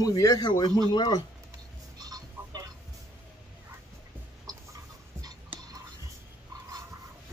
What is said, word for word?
muy vieja o es muy nueva.